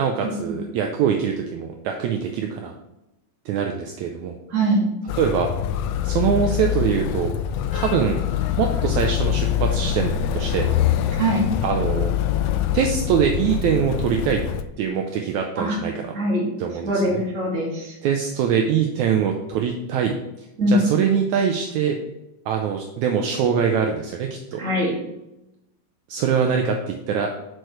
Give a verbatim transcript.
なおかつ役を生きる時も楽にできるかなってなるんですけれども、はい、例えばその生徒でいうと多分もっと最初の出発地点として、はい、あのテストでいい点を取りたいっていう目的があったんじゃないかなって思うんですよね。そうです。テストでいい点を取りたい。じゃあそれに対して、うん、あのでも障害があるんですよね、きっと。はい。それは何かって言ったら